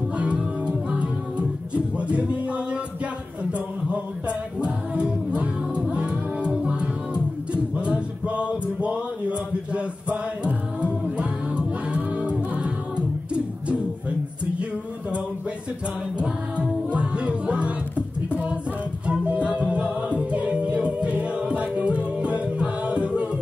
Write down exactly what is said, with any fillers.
Well, give me all you got and don't hold back. Well, I should probably warn you, I'll be just fine. Thanks to you, don't waste your time. Hear why? Because I'm happy.